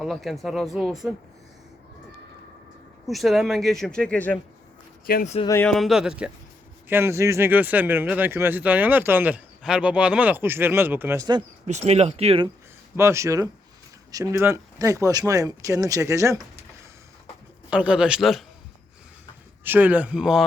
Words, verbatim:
Allah kendisinden razı olsun. Kuşları hemen geçiyorum, çekeceğim. Kendisi de yanımdadır. Kendisinin yüzünü göstermiyorum. Zaten kümesi tanıyanlar tanır. Her baba adama da kuş vermez bu kümesten. Bismillah diyorum. Başlıyorum. Şimdi ben tek başımayım. Kendim çekeceğim. Arkadaşlar şöyle